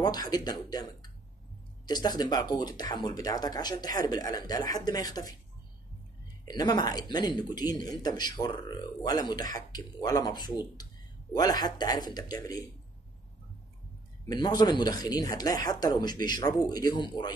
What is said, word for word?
واضحة جدا قدامك. تستخدم بقى قوة التحمل بتاعتك عشان تحارب الألم ده لحد ما يختفي. إنما مع إدمان النيكوتين أنت مش حر ولا متحكم ولا مبسوط ولا حتى عارف أنت بتعمل إيه. من معظم المدخنين هتلاقي حتى لو مش بيشربوا إيديهم قريبة